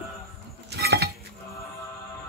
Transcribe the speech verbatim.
(no speech)